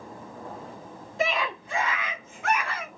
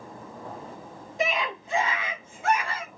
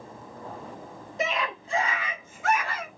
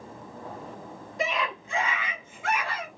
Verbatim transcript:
(no speech)